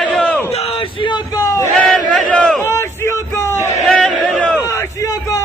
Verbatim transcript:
दोषियों को जेल भेजो, दोषियों को जेल भेजो, दोषियों को